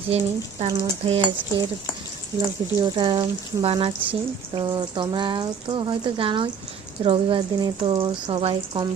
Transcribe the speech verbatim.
Jenny তার মধ্যে আজকের ব্লগ ভিডিওটা বানাচ্ছি। তো তোমরা তো হয়তো জানোই রবিবার দিনে তো সবাই কম